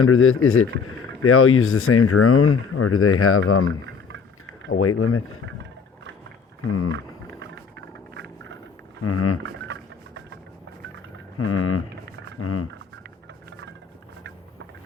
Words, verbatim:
Under this, is it they all use the same drone, or do they have um, a weight limit? Hmm. Mm-hmm. Hmm. Mm-hmm.